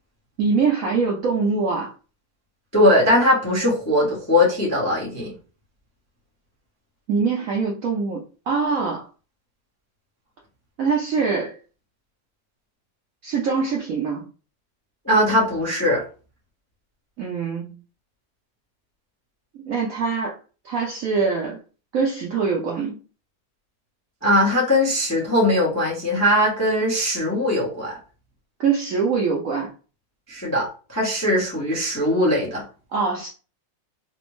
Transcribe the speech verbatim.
里面还有动物啊，对，但它不是活活体的了，已经。里面还有动物啊，那它是是装饰品吗？啊，它不是。嗯，那它它是跟石头有关吗？啊，它跟石头没有关系，它跟食物有关。跟食物有关。是的，它是属于食物类的。哦，